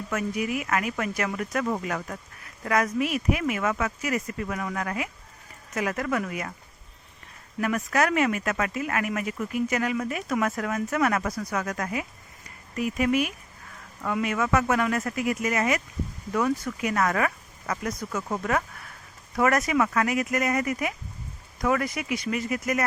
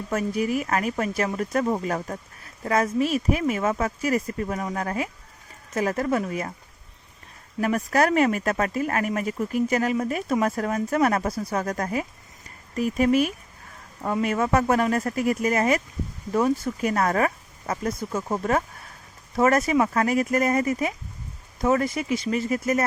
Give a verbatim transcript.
पंजिरी आणि पंचामृतचा भोग लावतात। तर आज मी इथे मेवा पाकची रेसिपी बनवणार आहे। चला तर बनवूया। नमस्कार, मी अमिता पाटील आणि माझे कुकिंग चॅनलमध्ये तुम्हा सर्वांचं मनापासून स्वागत आहे। तर इथे मी मेवा पाक बनवण्यासाठी घेतलेले आहेत दोन सुके नारळ, आपलं सुकं खोबरं, थोडेसे मखाने घेतलेले आहेत, इथे थोडेसे किशमिश घेतलेले